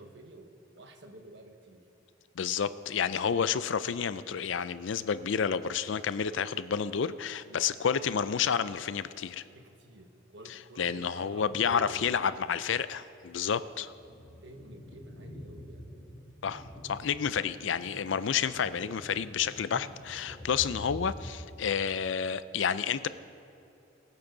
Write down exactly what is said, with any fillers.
بالظبط. يعني هو شوف رافينيا متر... يعني بنسبه كبيره لو برشلونه كملت هياخد البالون دور، بس الكواليتي مرموش اعلى من رافينيا بكتير، بكتير. كواليتي لان كواليتي هو بيعرف يلعب مع الفرقه. بالظبط. نجم الجيل عالي قوي يعني. صح صح، نجم فريق. يعني مرموش ينفع يبقى نجم فريق بشكل بحت. بلس ان هو آه يعني انت